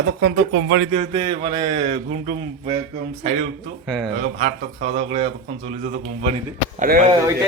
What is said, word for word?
এতক্ষণ তো কোম্পানিতে হইতে মানে ঘুম টুম একদম সাইডে উঠতো, ভাত টাত খাওয়া দাওয়া করে এতক্ষণ চলে যেত কোম্পানিতে।